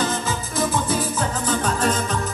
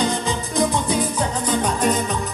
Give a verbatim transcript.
(no speech)